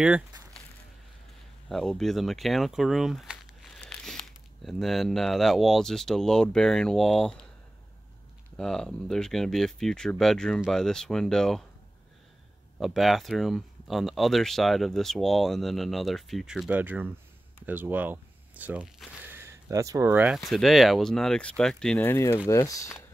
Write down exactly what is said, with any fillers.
here. That will be the mechanical room. And then uh, that wall is just a load bearing wall. Um, there's going to be a future bedroom by this window, a bathroom on the other side of this wall, and then another future bedroom as well. So that's where we're at today. I was not expecting any of this.